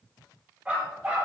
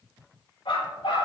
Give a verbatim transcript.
(no speech)